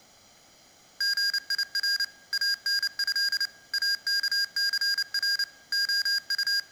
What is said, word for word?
(no speech)